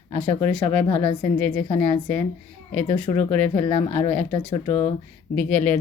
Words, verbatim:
আশা করি সবাই ভালো আছেন যে যেখানে আছেন। এই তো শুরু করে ফেললাম আরও একটা ছোট বিকেলের